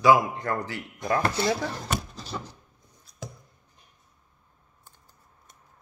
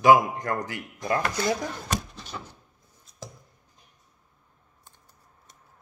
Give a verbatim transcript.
Dan gaan we die eraf knippen.